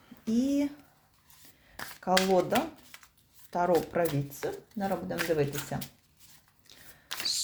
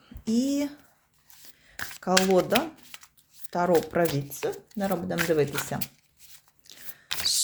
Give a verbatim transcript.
І колода Таро Провидця. Зараз будемо дивитися,